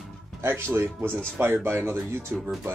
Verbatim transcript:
actually was inspired by another YouTuber, but